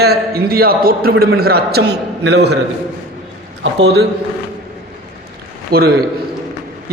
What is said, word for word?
India தோற்றுவிடும் என்கிற அச்சம் நிலவுகிறது. அப்போது ஒரு